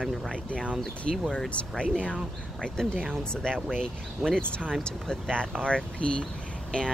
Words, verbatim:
To write down the keywords right now, write them down so that way when it's time to put that R F P